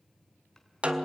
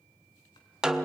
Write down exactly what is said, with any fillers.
(no speech)